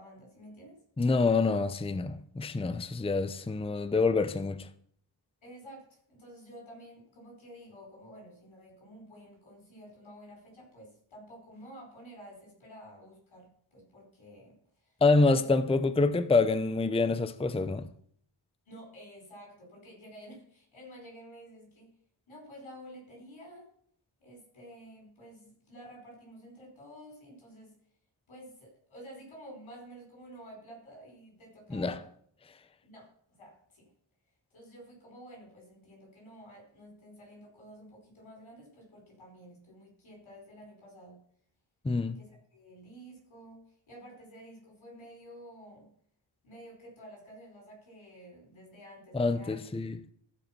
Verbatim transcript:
banda, ¿sí me entiendes? No, no, sí, no. Uy, no, eso ya es uno devolverse mucho. Exacto. Entonces yo también como que digo, como bueno, si no hay como un buen concierto, una buena fecha, pues tampoco me voy a poner a desesperada a buscar, pues porque Además, tampoco creo que paguen muy bien esas cosas, ¿no? no, exacto, porque llega el, el man llega y me dice es que, no, pues la boletería, este, pues la repartimos entre todos y entonces, pues, o sea, así como más o menos como no hay plata y te toca, No. no, o sea, sí. Entonces yo fui como, bueno, pues entiendo que no, ha- no estén saliendo cosas un poquito más grandes, pues porque también estoy muy quieta desde el año pasado, que Mm. saqué el disco, y aparte ese disco fue medio, medio que todas las canciones las saqué desde antes, hace Antes años. sí.